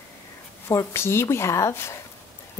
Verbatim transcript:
For P we have